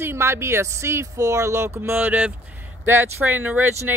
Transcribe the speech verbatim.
Might be a C four locomotive. That train originated